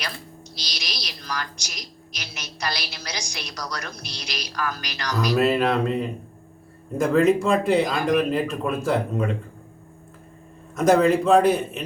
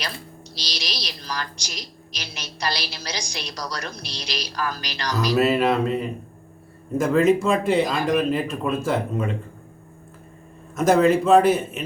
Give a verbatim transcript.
நீரே என் மாட்சி, என்னை தலை நிமிர செய்பவரும் நீரே. ஆமென் ஆமென் ஆமென். இந்த வெளிப்பாட்டை ஆண்டவர் நேற்று கொடுத்தார் உங்களுக்கு. அந்த வெளிப்பாடு